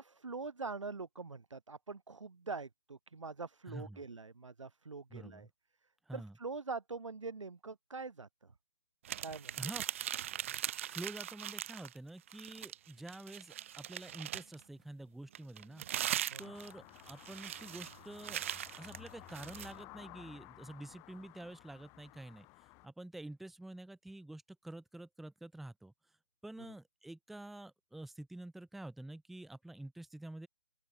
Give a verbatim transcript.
Flow जाणं लोकं म्हणतात. आपण खूपदा ऐकतो, की माझा फ्लो हां, गेलाय, माझा फ्लो गेलाय. बरोबर. तर हां. फ्लो जातो म्हणजे नेमकं काय जातं? काय म्हणता? हां, फ्लो जातो म्हणजे काय होते ना, की ज्यावेळेस आपल्याला इंटरेस्ट असते एखाद्या गोष्टीमध्ये ना, हो ना. तर आपण ती गोष्ट असं आपल्याला काही कारण लागत नाही, की असं डिसिप्लिन बी त्यावेळेस लागत नाही, काही नाही. आपण त्या इंटरेस्टमुळे नाही का ती गोष्ट करत, करत, करत, करत राहतो. पण अ, बरोबर. एका अ, स्थितीनंतर काय होतं ना, की आपला इंटरेस्ट त्याच्यामध्ये